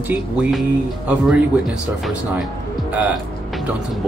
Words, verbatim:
We have already witnessed our first night at Dunton